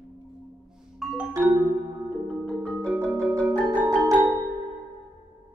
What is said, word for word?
(no speech)